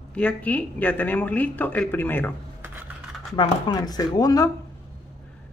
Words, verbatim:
Y aquí ya tenemos listo el primero. Vamos con el segundo.